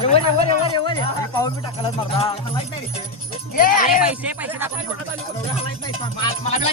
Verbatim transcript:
पाऊल बी टाकायला मारता पैसे पैसे